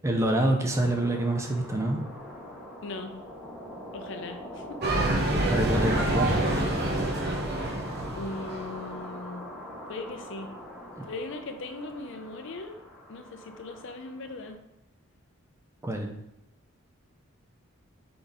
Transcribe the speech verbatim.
El Dorado quizás es la película que más me gusta, ¿no? No, ojalá. Harry Potter cuatro. Mm, puede que sí. Hay una que tengo en mi memoria, no sé si tú lo sabes en verdad. ¿Cuál?